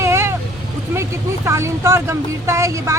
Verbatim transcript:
उसमें कितनी शालीनता और गंभीरता है ये बात